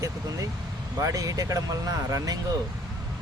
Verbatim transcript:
ఎక్కుతుంది. Body heat ఎక్కడం వలన రన్నింగ్